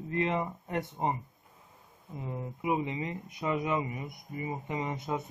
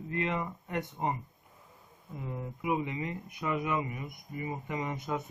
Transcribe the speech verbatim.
Via S on e, problemi şarj almıyor. Bir muhtemelen şarj